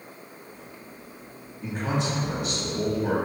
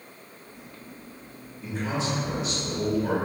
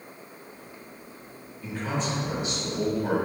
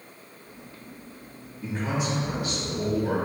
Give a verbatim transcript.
In consequence, the whole